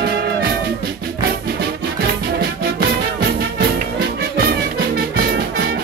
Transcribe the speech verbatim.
(no speech)